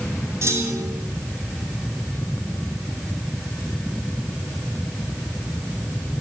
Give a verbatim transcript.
(no speech)